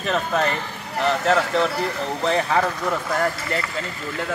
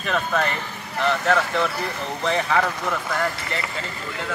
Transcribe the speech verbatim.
रस्ता आहे त्या रस्त्यावरती उभा आहे. हा जो रस्ता आहे ज्या ठिकाणी जोडल्या